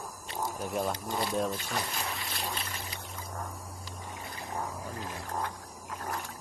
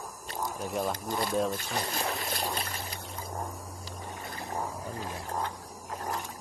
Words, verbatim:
Pra ver a largura dela aqui. Olha.